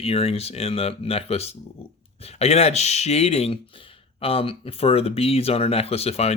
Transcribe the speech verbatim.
earrings and the necklace. I can add shading um, for the beads on her necklace if I